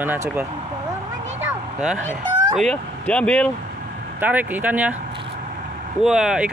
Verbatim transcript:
Mana coba? Hah? Oh iya, diambil. Tarik ikannya. Wah, ikan